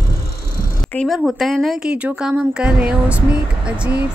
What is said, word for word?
कई बार होता है ना कि जो काम हम कर रहे हैं उसमें एक अजीब